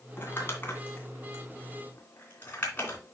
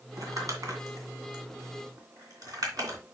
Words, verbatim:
(no speech)